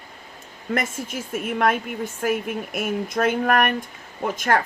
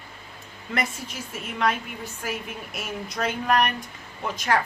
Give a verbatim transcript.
messages that you may be receiving in dreamland. Watch out